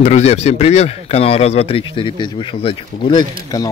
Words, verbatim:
Друзья, всем привет! Канал раз, два, три, четыре, пять вышел зайчик погулять. Канал